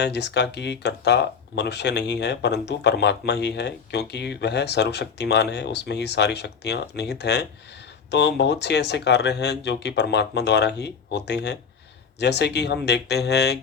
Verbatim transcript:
जिसका कि कर्ता मनुष्य नहीं है परंतु परमात्मा ही है, क्योंकि वह सर्वशक्तिमान है, उसमें ही सारी शक्तियाँ निहित हैं। तो बहुत से ऐसे कार्य हैं जो कि परमात्मा द्वारा ही होते हैं। जैसे कि हम देखते हैं